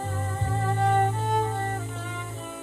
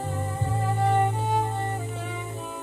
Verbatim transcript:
(no speech)